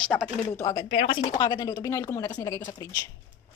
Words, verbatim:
dapat iluluto agad. Pero kasi hindi ko kagad naluto, binoil ko muna tapos nilagay ko sa fridge.